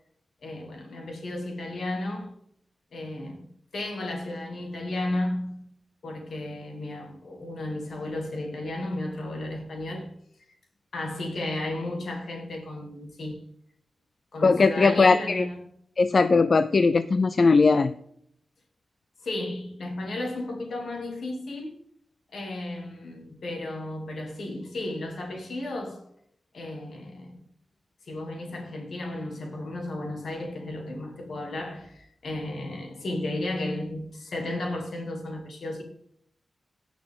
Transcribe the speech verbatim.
eh, bueno, mi apellido es italiano, eh, tengo la ciudadanía italiana porque mi, uno de mis abuelos era italiano, mi otro abuelo era español, así que hay mucha gente con, sí, con que, que puede adquirir, exacto, que puede adquirir estas nacionalidades. Sí, la española es un poquito más difícil, eh, pero, pero sí, sí, los apellidos, eh, si vos venís a Argentina, bueno, no sé, por lo menos a Buenos Aires, que es de lo que más te puedo hablar, eh, sí, te diría que el setenta por ciento son apellidos